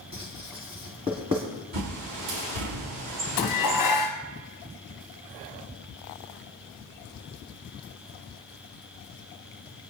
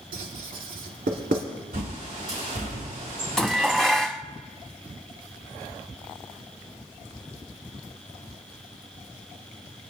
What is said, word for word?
(no speech)